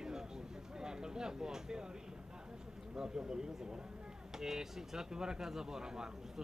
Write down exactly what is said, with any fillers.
Ma la Piomboli da Zavora? Eh sì, c'è la Piomboli a Zavora, Marco.